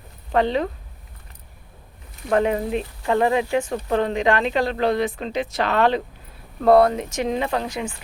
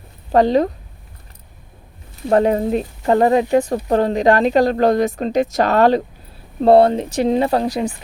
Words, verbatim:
పళ్ళు భలే ఉంది, కలర్ అయితే సూపర్ ఉంది. రాణి కలర్ బ్లౌజ్ వేసుకుంటే చాలు, బాగుంది. చిన్న ఫంక్షన్స్